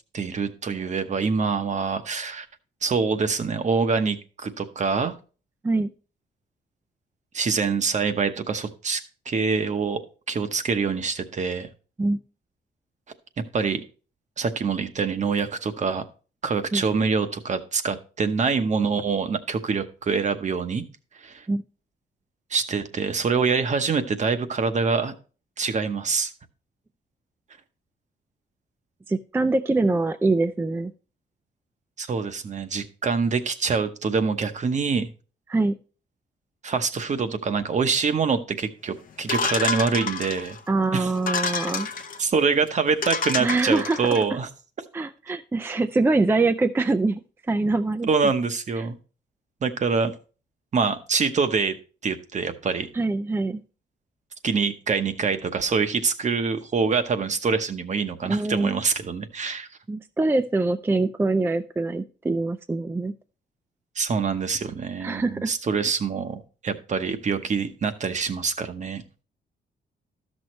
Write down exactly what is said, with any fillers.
ているといえば、今は、そうですね、オーガニックとか、はい。自然栽培とか、そっち系を気をつけるようにしてて、うん。やっぱり、さっきも言ったように農薬とか、化学うん。調味料とか使ってないものをな極力選ぶようにうん。してて、それをやり始めてだいぶ体が違います。実感できるのはいいですね。そうですね。実感できちゃうと、でも逆に、はい。ファストフードとかなんか美味しいものって結局、結局体に悪いんで、ああ。それが食べたくなっちゃうと、すごい罪悪感に苛まれて。そうなんですよ。だから、まあ、チートデイって言って、やっぱり、はいはい。月にいっかい、にかいとか、そういう日作る方が多分ストレスにもいいのかなって思いうん。ますけどね。ストレスも健康には良くないって言いますもんね。そうなんですよね。ストレスもやっぱり病気になったりしますからね。